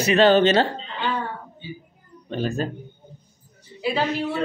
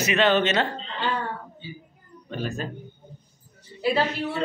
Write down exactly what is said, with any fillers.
सीधा हो गया ना पहले से एकदम न्यू।